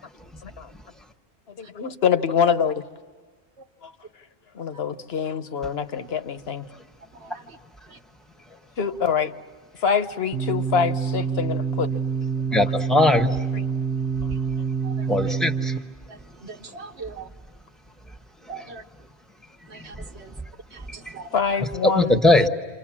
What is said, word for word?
It's gonna be one of those, one of those games where we're not gonna get anything. Two, all right, five, three, two, five, six, I'm gonna put, Got the five or the six. five, What's up with the one, dice?